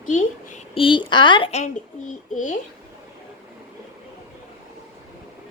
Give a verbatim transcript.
की E R and E A